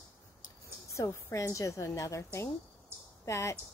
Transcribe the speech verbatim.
So fringe is another thing that